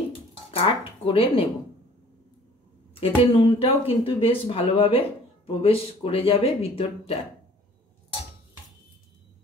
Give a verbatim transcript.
কাট করে নেব। এতে নুনটাও কিন্তু বেশ ভালোভাবে প্রবেশ করে যাবে ভিতরটা।